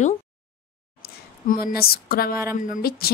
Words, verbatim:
మొన్న శుక్రవారం నుండి